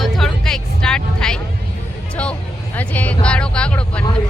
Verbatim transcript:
થોડુંક કંઈક સ્ટાર્ટ થાય. જો હજે કાળો કાગડો પણ